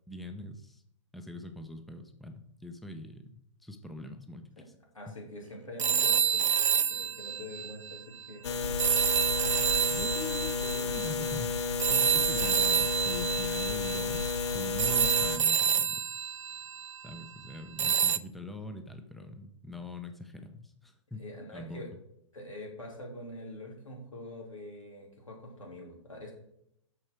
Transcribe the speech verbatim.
bien es hacer eso con sus juegos. Bueno, y eso y sus problemas múltiples. Hace que siempre haya muchas que, que, que no te dé vergüenza decir que... ¿Sabes? O sea, es un poquito lore y tal, pero no, no exageramos. Eh, no, que, eh, pasa con el lore, que es un juego de, que juegas con tu amigo. Ah, es,